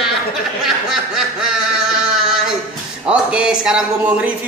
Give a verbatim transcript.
Oke, sekarang gue mau nge-review